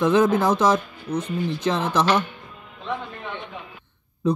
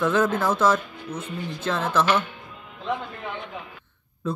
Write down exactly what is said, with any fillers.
तजरा भी ना उतार, उसमें नीचे आने तहा